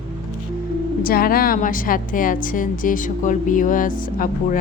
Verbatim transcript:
যারা আমার সাথে আছেন, যে সকল ভিউয়ার্স আপুরা